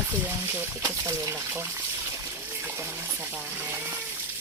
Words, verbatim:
Ito yung duty ko sa lola ko. Dito naman sa bahay.